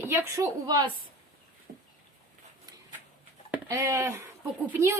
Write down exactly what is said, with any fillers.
якщо у вас е, покупні